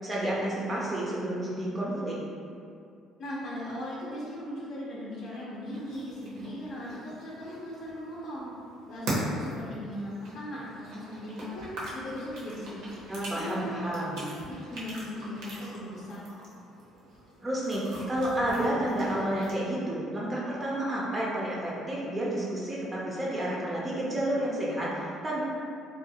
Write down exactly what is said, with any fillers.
Bisa diantisipasi sebelum jadi konflik. Nah, tanda awal itu biasanya muncul dari nada bicara yang menggigis, bergiliran, atau ucapannya juga sering memotong. Bahasa tubuh seperti mengingatkan tangan atau langsung menceritakan juga bisa menjadi sinyal. Ah, paham, paham. Bikin reaksi komunikasi lebih besar. Terus nih, kalau ada tanda awalnya kayak gitu, langkah pertama apa yang paling efektif biar diskusi tetap bisa diarahkan lagi ke jalur yang sehat tanpa